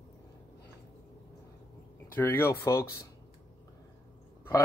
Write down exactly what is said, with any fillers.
There you go, folks.